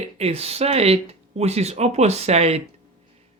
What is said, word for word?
a side which is opposite